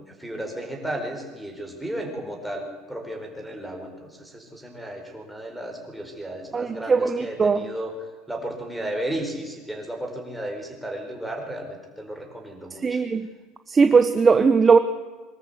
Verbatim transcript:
fibras vegetales y ellos viven como tal propiamente en el lago. Entonces esto se me ha hecho una de las curiosidades más Ay, grandes que he tenido la oportunidad de ver y si, si tienes la oportunidad de visitar el lugar, realmente te lo recomiendo mucho. Sí, sí, pues lo, lo